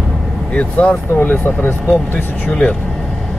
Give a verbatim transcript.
и царствовали со Христом тысячу лет.